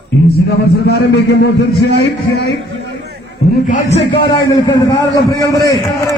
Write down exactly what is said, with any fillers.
ഈ സിനിമ ആരംഭിക്കുമ്പോൾ തീർച്ചയായും ഒരു കാഴ്ചക്കാരായി നിൽക്കുന്ന കാരണം പ്രിയവരെ